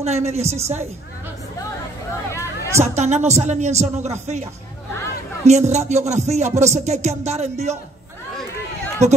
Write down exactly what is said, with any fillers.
Una eme dieciséis. Satanás no sale ni en sonografía, ni en radiografía. Por eso es que hay que andar en Dios.